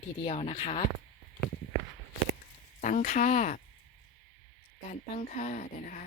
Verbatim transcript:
ทีเดียวนะคะตั้งค่าการตั้งค่าเดี๋ยวนะคะ